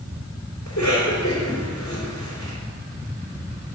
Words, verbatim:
(no speech)